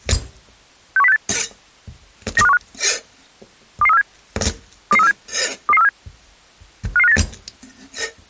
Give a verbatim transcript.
(no speech)